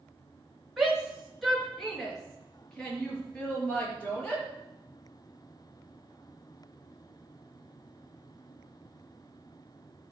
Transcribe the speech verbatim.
Mister Penis, can you fill my donut?